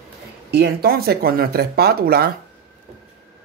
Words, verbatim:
Y entonces con nuestra espátula